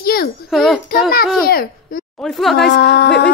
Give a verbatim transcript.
You, come back here. Oh, I forgot, guys. Wait, wait.